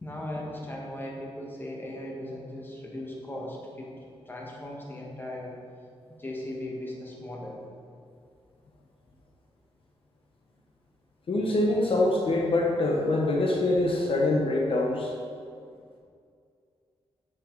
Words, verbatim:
Now I understand why people say A I doesn't just reduce cost, it transforms the entire J C B business model. Fuel saving sounds great, but uh, my biggest fear is sudden breakdowns.